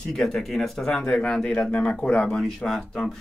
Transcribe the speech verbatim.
szigetek. Én ezt az underground életben már korábban is láttam.